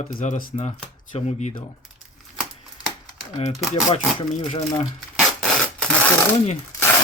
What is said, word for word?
Зараз на цьому відео. Тут я бачу, що мені вже на, на кордоні